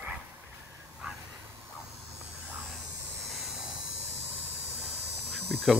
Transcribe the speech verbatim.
Should be covered.